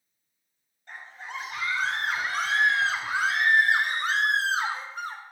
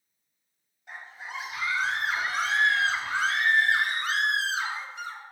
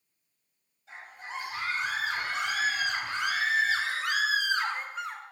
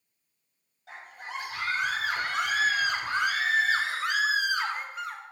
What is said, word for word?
(no speech)